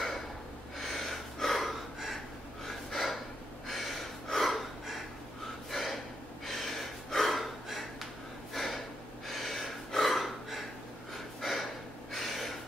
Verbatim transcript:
(no speech)